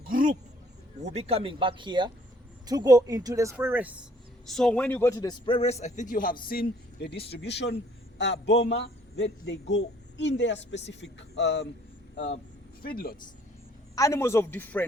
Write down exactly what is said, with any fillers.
group will be coming back here to go into the spray race. So when you go to the spray race, I think you have seen the distribution uh, bomber, then they go in their specific um, uh, feedlots. Animals of different